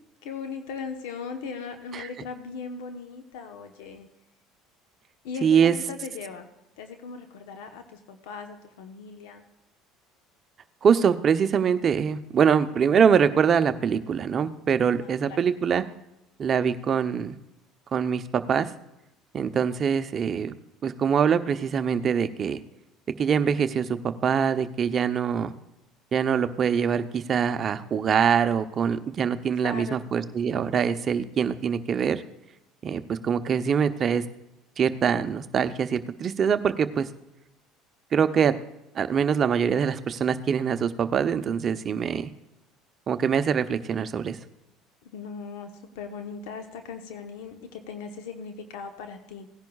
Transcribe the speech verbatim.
Qué bonita canción, tiene una, una letra bien bonita, oye. ¿Y en qué Sí, momento te es lleva? Te hace como recordar a, a tus papás, a tu familia. justo, precisamente, eh, bueno, primero me recuerda a la película, ¿no? Pero Ah, esa claro. película la vi con con mis papás. Entonces, eh, pues, como habla precisamente de que de que ya envejeció su papá, de que ya no ya no lo puede llevar quizá a jugar o con ya no tiene la misma Claro. fuerza y ahora es él quien lo tiene que ver, eh, pues, como que sí me trae cierta nostalgia, cierta tristeza, porque, pues, creo que al menos la mayoría de las personas quieren a sus papás, entonces sí me como que me hace reflexionar sobre eso. No, súper bonita esta canción y, y que tenga ese significado para ti.